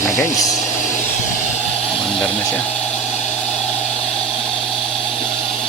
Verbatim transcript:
na guys, mandar na siya.